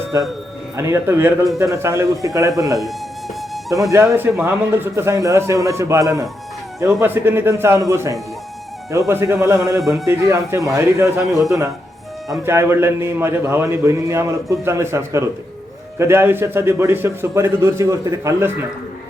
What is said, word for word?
असतात आणि आता विहारात त्यांना चांगल्या गोष्टी कळायला पण लागल्या. तर मग ज्यावेळेस हे महामंगलसूत्र सांगितलं असेवनाच्या बालानं, त्या उपासिकांनी त्यांचा अनुभव सांगितले. त्या उपासिका मला म्हणाले, भंतेजी आमच्या माहेरी ज्यावेळेस आम्ही होतो ना, आमच्या आईवडिलांनी माझ्या भावानी बहिणींनी आम्हाला खूप चांगले संस्कार होते. कधी आयुष्यात साधी बडीशेप सुपारी तर दूरची गोष्ट ते खाल्लंच नाही.